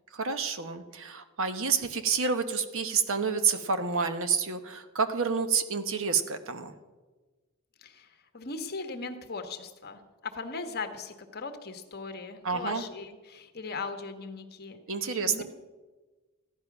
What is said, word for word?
Хорошо. А если фиксировать успехи становится формальностью, как вернуть интерес к этому? Внеси элемент творчества. Оформляй записи, как короткие истории, Ага, коллажи или аудиодневники. интересно.